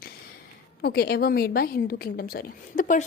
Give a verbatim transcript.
Okay, ever made by Hindu kingdom, sorry. The person